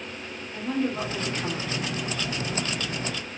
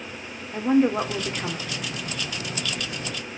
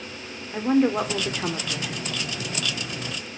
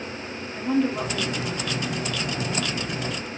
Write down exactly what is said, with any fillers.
I wonder what will become of him.